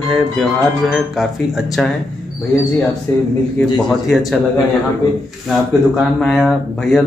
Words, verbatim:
है व्यवहार जो है काफ़ी अच्छा है। भैया जी आपसे मिलके बहुत ही अच्छा लगा। यहाँ पे मैं आपके दुकान में आया, भैया